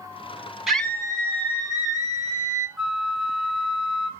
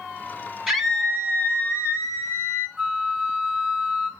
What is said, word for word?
(no speech)